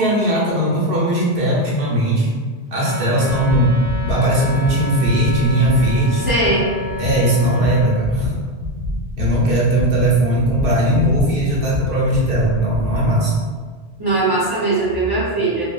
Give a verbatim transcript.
E a minha tá dando algum problema de tela ultimamente. As telas estão aparecendo pontinho verde, linha verde. Sei. É, isso não lembra, cara. Eu não quero ter um telefone, comprar ele novo e ele já tá com problema de tela. Não, não é massa. Não é massa mesmo, viu, minha filha?